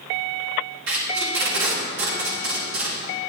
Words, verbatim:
(no speech)